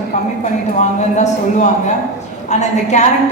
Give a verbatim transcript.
கம்மி பண்ணிட்டு வாங்கன்னு தான் சொல்லுவாங்க. ஆனால் இந்த கேரக்டர்